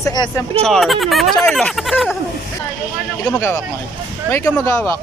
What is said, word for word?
Sa S M Char. Char lang. Ikaw magawak, Mark. May ikaw magawak.